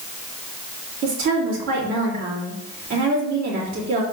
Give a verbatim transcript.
His tone was quite melancholy, and I was mean enough to feel